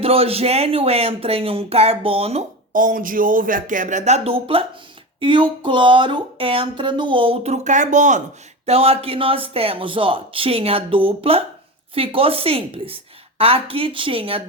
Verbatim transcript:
hidrogênio entra em um carbono, onde houve a quebra da dupla, e o cloro entra no outro carbono. Então, aqui nós temos, ó, tinha dupla, ficou simples. Aqui tinha